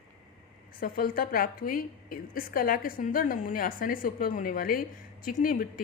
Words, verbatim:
सफलता प्राप्त हुई। इस कला के सुंदर नमूने आसानी से उपलब्ध होने वाली चिकनी मिट्टी